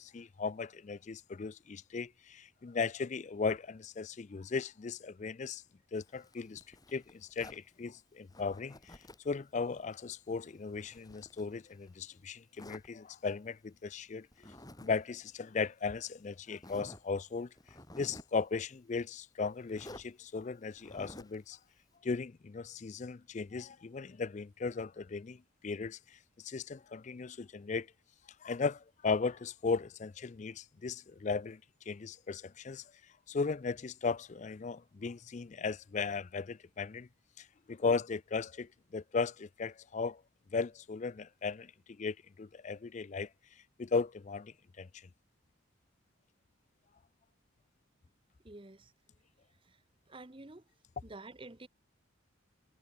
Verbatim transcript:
see how much energy is produced each day, you naturally avoid unnecessary usage. This awareness does not feel restrictive, instead, it feels empowering. Solar power also supports innovation in the storage and the distribution. Communities experiment with a shared battery system that balance energy across households. This cooperation builds stronger relationships. Solar energy also builds during you know seasonal changes, even in the winters or the rainy periods. The system continues to generate enough power to support essential needs. This reliability changes perceptions. Solar energy stops, uh, you know, being seen as we- weather dependent because they trust it. The trust reflects how well solar panel integrate into the everyday life without demanding attention. Yes. And you know, that